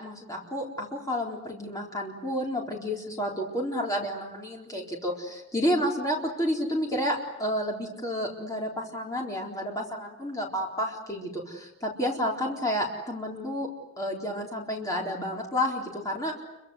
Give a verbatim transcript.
Maksud aku, aku kalau mau pergi makan pun, mau pergi sesuatu pun harus ada yang nemenin kayak gitu. Jadi emang sebenarnya aku tuh di situ mikirnya, eee, lebih ke nggak ada pasangan ya, nggak ada pasangan pun nggak apa-apa kayak gitu. Tapi asalkan kayak temen tuh, eee, jangan sampai nggak ada banget lah gitu. Karena